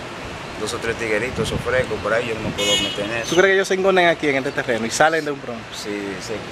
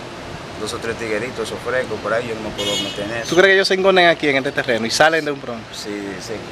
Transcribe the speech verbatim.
dos o tres tigueritos o frescos por ahí, yo no me puedo meter en eso. ¿Tú crees que ellos se engonen aquí en este terreno y salen de un pronto? Sí, sí.